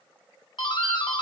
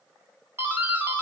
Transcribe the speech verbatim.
(no speech)